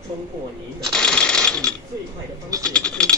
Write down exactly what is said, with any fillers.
通过您的电脑，以最快的方式。